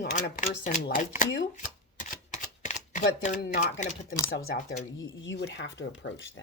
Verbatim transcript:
on a person like you, but they're not going to put themselves out there. You, you would have to approach them.